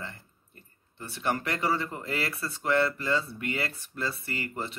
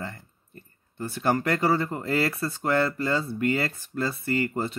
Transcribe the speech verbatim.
है। तो इसे कंपेयर करो, देखो ए x square plus B x plus C equal to